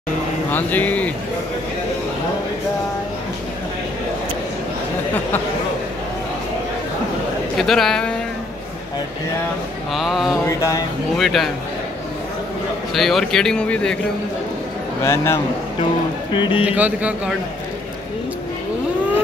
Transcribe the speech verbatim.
हाँ जी किधर आए हैं? हाँ मूवी टाइम मूवी टाइम सही। और केडी मूवी देख रहे हो? Venom to three D. दिखा दिखा कार्ड।